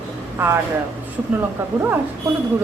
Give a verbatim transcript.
আর শুকনো লঙ্কা গুঁড়ো আর হলুদ গুঁড়ো